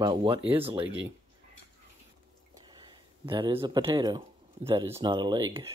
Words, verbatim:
about what is leggy. That is a potato. That is not a leg.